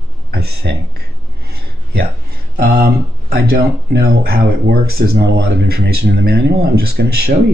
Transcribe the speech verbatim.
I think. Yeah. Um, I don't know how it works. There's not a lot of information in the manual. I'm just going to show you.